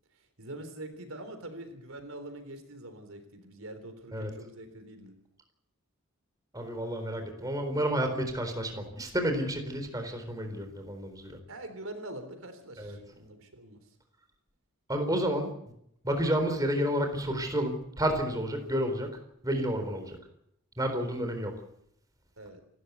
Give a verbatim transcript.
İzlemesi zevkliydi ama tabii güvenli alana geçtiği zaman zevkliydi. Biz yerde otururken Evet. çok zevkli değildi. Abi vallahi merak ettim ama umarım hayatta hiç karşılaşmam. İstemediğim şekilde hiç karşılaşmamayı diliyorum yaban domuzuyla. He, güvenli alanda karşılaş. Evet. Onda bir şey olmaz. Abi o zaman bakacağımız yere genel olarak bir soruşturalım. Tertemiz olacak, göl olacak ve yine orman olacak. Nerede olduğunun önemi yok.